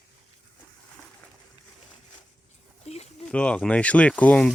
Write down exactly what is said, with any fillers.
Так, знайшли клон